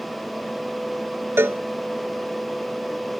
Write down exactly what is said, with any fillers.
(no speech)